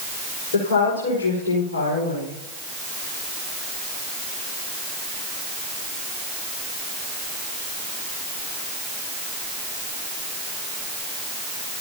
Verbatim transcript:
The clouds were drifting far away.